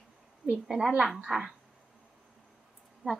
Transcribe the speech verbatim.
บิดไปด้านหลังค่ะแล้ว